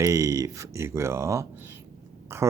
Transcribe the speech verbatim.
grave이고요.